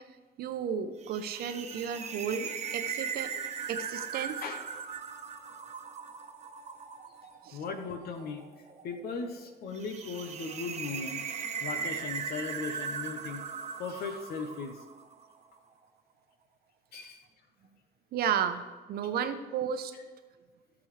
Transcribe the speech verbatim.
You question your whole exist- existence. What bothered me? People's only post the good moments, vacation, celebration, new thing, perfect selfies. Yeah, no one posts